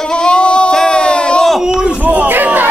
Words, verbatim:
오, 좋아.